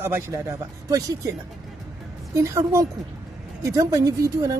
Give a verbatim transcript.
a bashi lada ba to shikenan ina ruwanku idan ban yi bidiyo na